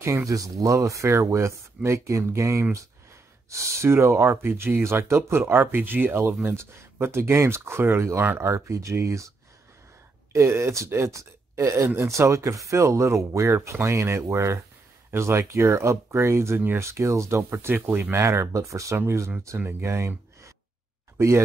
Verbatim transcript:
came this love affair with making games pseudo R P Gs. Like, they'll put R P G elements, but the games clearly aren't R P Gs. It, it's it's and and so it could feel a little weird playing it, where it's like your upgrades and your skills don't particularly matter, but for some reason it's in the game. But yeah.